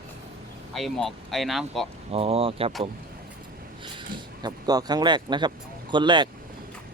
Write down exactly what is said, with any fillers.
ไอหมอกไอน้ำเกาะอ๋อครับผมครับก็ครั้งแรกนะครับคนแรก